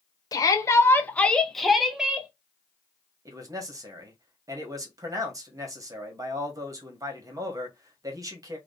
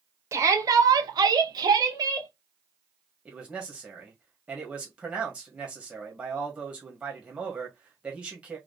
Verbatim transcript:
Ten dollars? Are you kidding me? It was necessary, and it was pronounced necessary by all those who invited him over, that he should carry...